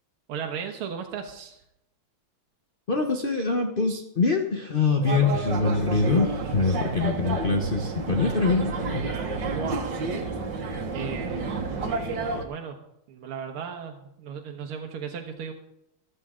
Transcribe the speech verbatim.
Hola Renzo, ¿cómo estás? Hola José, ah, pues bien, ah, bien, algo aburrido, eh, porque no tengo clases. Pues bien, pero bien. Eh, bueno, la verdad, no, no sé mucho qué hacer. Yo estoy